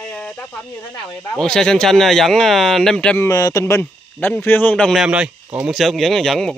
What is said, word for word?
Tác phẩm như thế nào vậy báo? Bọn xe xanh xanh dẫn năm trăm tinh binh đánh phía hướng đông nam đây. Còn bọn xe cũng dẫn dẫn một